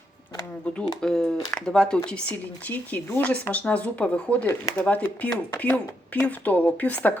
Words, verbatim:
буду е, давати оті всі лінтійки. Дуже смачна зупа виходить, давати пів, пів, пів того, пів стакана.